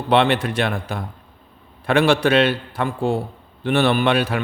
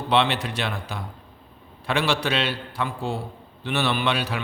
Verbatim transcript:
마음에 들지 않았다. 다른 것들을 닮고 눈은 엄마를 닮았다.